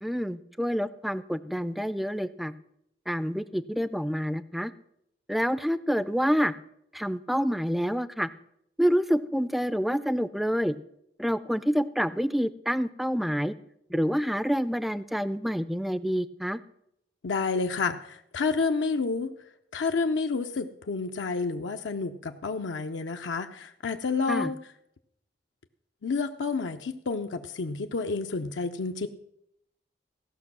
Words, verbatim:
อืมช่วยลดความกดดันได้เยอะเลยค่ะตามวิธีที่ได้บอกมานะคะแล้วถ้าเกิดว่าทำเป้าหมายแล้วอะค่ะไม่รู้สึกภูมิใจหรือว่าสนุกเลยเราควรที่จะปรับวิธีตั้งเป้าหมายหรือว่าหาแรงบันดาลใจใหม่ยังไงดีคะได้เลยค่ะถ้าเริ่มไม่รู้ถ้าเริ่มไม่รู้สึกภูมิใจหรือว่าสนุกกับเป้าหมายเนี่ยนะคะอาจจะลอค่ะงเลือกเป้าหมายที่ตรงกับสิ่งที่ตัวเองสนใจจริงๆ